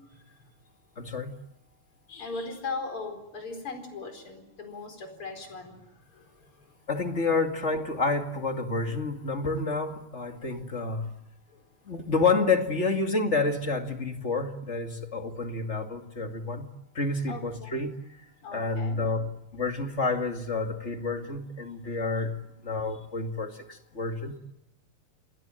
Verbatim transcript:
I'm sorry. And what is the uh, recent version, the most fresh one? I think they are trying to. I forgot the version number now. I think uh, the one that we are using, that is ChatGPT four. That is uh, openly available to everyone. Previously, it was Okay. three, and Okay. uh, version five is uh, the paid version, and they are now going for a sixth version.